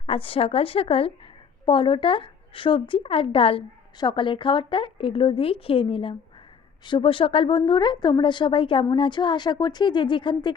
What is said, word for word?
আজ সকাল সকাল পরোটা, সবজি আর ডাল, সকালের খাবারটা এগুলো দিয়েই খেয়ে নিলাম। শুভ সকাল বন্ধুরা, তোমরা সবাই কেমন আছো? আশা করছি যে যেখান থেকে